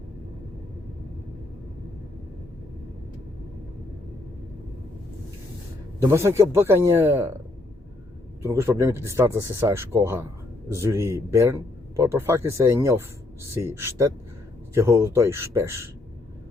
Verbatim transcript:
Dabar sanki baka një tu nuk është problemi të distanca se sa është koha zyri Bern, por për faktin se e njoh si shtet që hodhutoj shpesh.